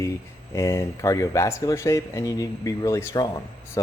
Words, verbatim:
and cardiovascular shape, and you need to be really strong. So